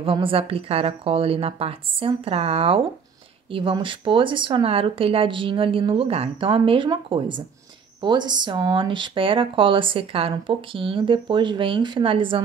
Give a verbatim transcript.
Vamos aplicar a cola ali na parte central e vamos posicionar o telhadinho ali no lugar. Então, a mesma coisa. Posicione, espera a cola secar um pouquinho, depois vem finalizando